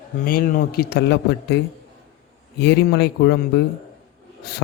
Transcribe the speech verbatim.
மேல் நோக்கி தள்ளப்பட்டு எரிமலை குழம்பு